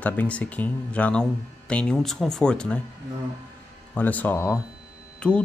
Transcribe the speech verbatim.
Tá bem sequinho, já não tem nenhum desconforto, né? Não. Olha só, ó.